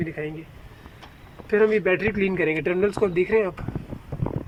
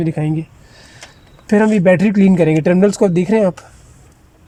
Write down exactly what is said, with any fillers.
दिखाएंगे। फिर हम ये बैटरी क्लीन करेंगे। टर्मिनल्स को देख रहे हैं आप,